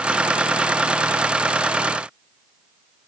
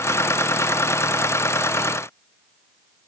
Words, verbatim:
(no speech)